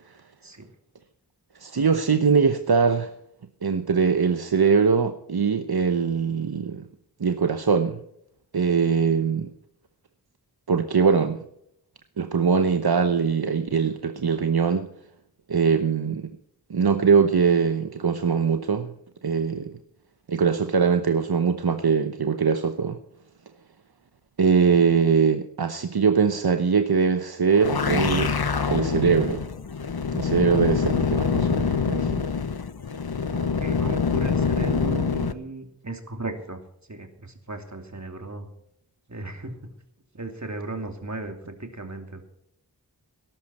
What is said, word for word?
Sí. Sí o sí tiene que estar entre el cerebro y el, y el corazón. Eh, porque, bueno, los pulmones y tal, y, y el, y el riñón, eh, no creo que, que consuman mucho. Eh, el corazón claramente consume mucho más que, que cualquiera de esos dos. Eh, así que yo pensaría que debe ser el, el cerebro. El cerebro debe ser el que más consume. Ok, voy por el cerebro y es correcto. Sí, por supuesto, el cerebro, eh, el cerebro nos mueve prácticamente.